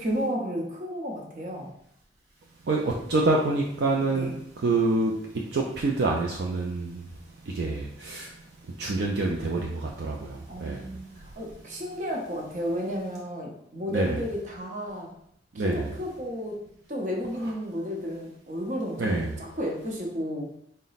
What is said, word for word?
규모가 별로 큰 것 같아요. 어쩌다 보니까는 네. 그 이쪽 필드 안에서는 이게 중견 기업이 돼버린 것 같더라고요. 어, 네. 어, 신기할 것 같아요. 왜냐면 모델들이 네. 다 키도 네. 크고 또 외국인 모델들은 얼굴도 네. 작고 예쁘시고